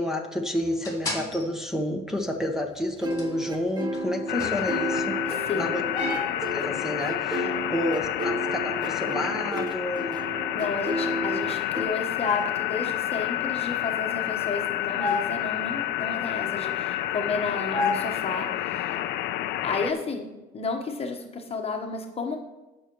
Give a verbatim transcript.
Um ato de se alimentar todos juntos, apesar disso, todo mundo junto. Como é que funciona isso? Na rotina, assim, né? Ou cada um pro seu lado? Não, a gente, a gente criou esse hábito desde sempre de fazer as refeições na mesa, não, não, não é essa de comer na, no sofá. Aí assim, não que seja super saudável, mas como